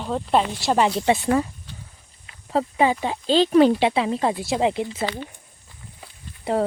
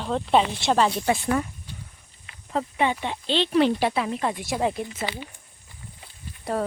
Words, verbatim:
आहोत काजूच्या बागेपासनं. फक्त आता एक मिनटात आम्ही काजूच्या बागेत जाऊ. तर